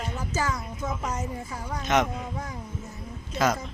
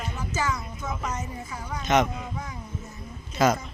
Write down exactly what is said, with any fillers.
รับจ้างทั่วไปเนี่ยค่ะว่างพอว่างอย่างเกี่ยวกับ